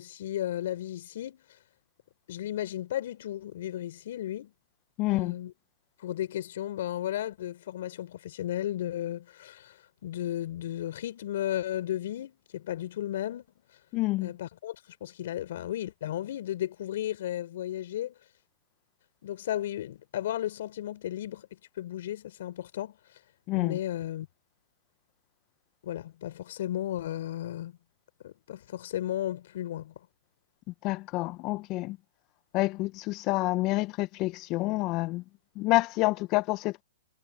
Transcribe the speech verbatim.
aussi euh, la vie ici. Je l'imagine pas du tout vivre ici, lui, Hmm. euh, pour des questions, ben voilà, de formation professionnelle, de, de, de rythme de vie qui est pas du tout le même. Euh, Hmm. par contre, je pense qu'il a, enfin oui, il a envie de découvrir et voyager. Donc ça, oui, avoir le sentiment que tu es libre et que tu peux bouger, ça c'est important. Hmm. Mais euh, voilà, pas forcément, euh, pas forcément plus loin, quoi. D'accord, ok. Bah écoute, tout ça mérite réflexion. Euh, merci en tout cas pour ces